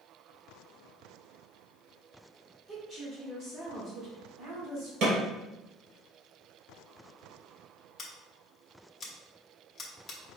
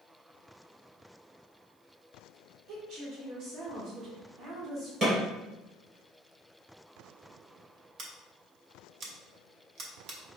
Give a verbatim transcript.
Picture to yourselves what boundless